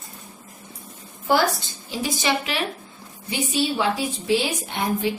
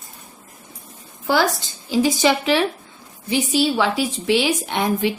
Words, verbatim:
First, in this chapter, we see what is base and